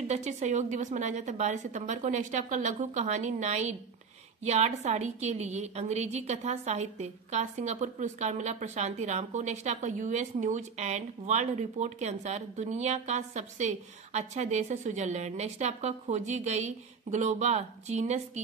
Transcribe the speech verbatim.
दक्षिण सहयोग दिवस मनाया जाता है बारह सितंबर को। नेक्स्ट आपका लघु कहानी नाइट यार्ड साड़ी के लिए अंग्रेजी कथा साहित्य का सिंगापुर पुरस्कार मिला प्रशांति राम को। नेक्स्ट आपका US news and world report के अनुसार दुनिया का सबसे अच्छा देश है स्विट्जरलैंड। नेक्स्ट आपका खोजी गई ग्लोबा जीनस की